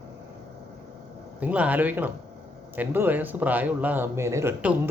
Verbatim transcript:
നിങ്ങൾ ആലോചിക്കണം, എൺപത് വയസ്സ് പ്രായമുള്ള അമ്മേനെ ഒരൊറ്റ ഉന്ത്